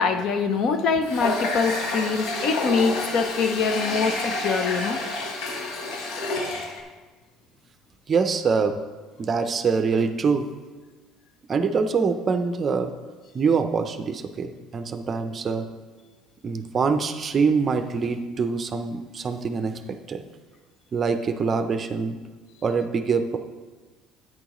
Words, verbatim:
idea, you know, like multiple streams, it makes the career more secure, you know. Yes, uh, that's uh, really true. And it also opens uh, new opportunities, okay? And sometimes uh, mm, one stream might lead to some something unexpected, like a collaboration or a bigger pro-